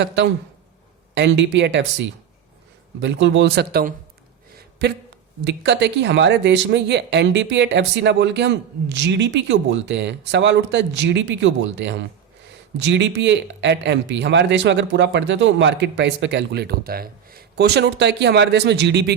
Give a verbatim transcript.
सकता हूँ NDP at FC, बिल्कुल बोल सकता हूँ। फिर दिक्कत है कि हमारे देश में ये एनडीपी एट एफसी ना बोल के हम जीडीपी क्यों बोलते हैं। सवाल उठता है जीडीपी क्यों बोलते हैं हम, जीडीपी एट एमपी। हमारे देश में अगर पूरा पढ़ते तो मार्केट प्राइस पे कैलकुलेट होता है। क्वेश्चन उठता है कि हमारे देश में जीडीपी